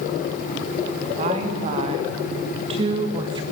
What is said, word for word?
five, five, two or three.